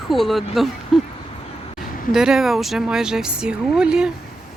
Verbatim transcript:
Холодно. Дерева вже майже всі голі.